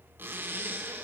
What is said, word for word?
(no speech)